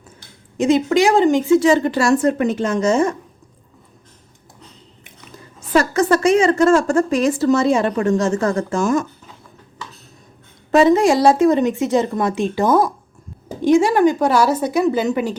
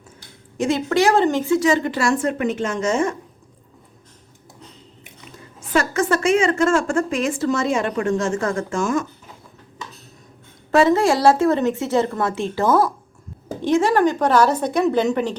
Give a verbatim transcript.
இது இப்படியே ஒரு மிக்ஸி ஜாருக்கு ட்ரான்ஸ்ஃபர் பண்ணிக்கலாங்க. சக்க சக்கையாக இருக்கிறது அப்போ தான் பேஸ்ட் மாதிரி அரைப்படுங்க, அதுக்காகத்தான். பாருங்கள், எல்லாத்தையும் ஒரு மிக்ஸி ஜாருக்கு மாற்றிட்டோம். இதை நம்ம இப்போ ஒரு அரை செகண்ட் பிளெண்ட் பண்ணிக்கலாம்.